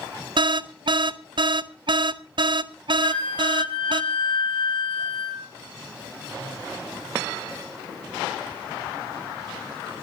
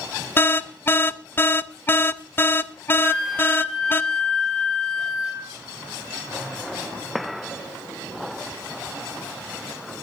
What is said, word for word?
(no speech)